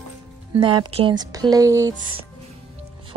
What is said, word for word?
napkins, plates,